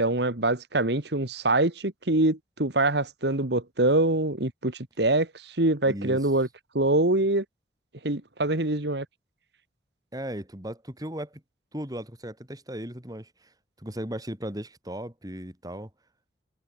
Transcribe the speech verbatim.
Então é basicamente um site que tu vai arrastando o botão, input text, vai criando o Isso. workflow e faz a release de um app. É, e tu, ba- tu cria o app tudo lá, tu consegue até testar ele e tudo mais. Tu consegue baixar ele pra desktop e tal.